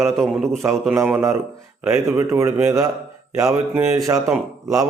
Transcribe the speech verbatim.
ముందుకు సాగుతున్నామన్నారు. రైతు పెట్టుబడి మీద యాభై శాతం లాభం